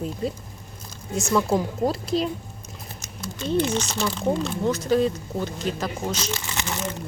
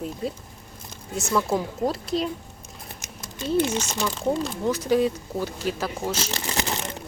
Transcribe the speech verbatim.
вибір зі смаком курки і зі смаком гострої курки також.